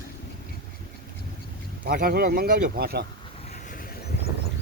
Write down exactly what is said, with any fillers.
ભાઠા થોડાક મંગાવજો ભાઠા.